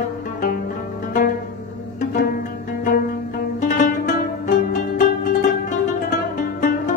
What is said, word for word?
(no speech)